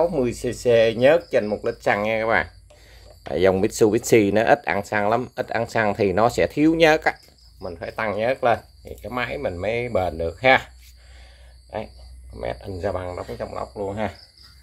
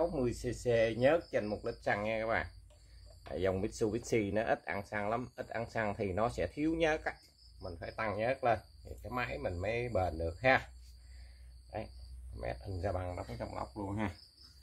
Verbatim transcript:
sáu mươi xê xê nhớt trên một lít xăng nha các bạn. À, dòng Mitsubishi nó ít ăn xăng lắm, ít ăn xăng thì nó sẽ thiếu nhớt á, mình phải tăng nhớt lên thì cái máy mình mới bền được ha. Đấy, mét in ra bằng đóng trong ốc luôn ha.